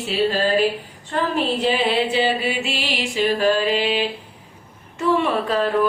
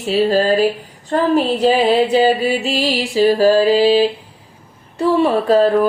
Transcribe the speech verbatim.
हरे स्वामी जय जगदीश हरे। तुम करो